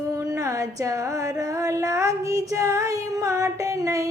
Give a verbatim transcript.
નજર લાગી જાય માટે નહીં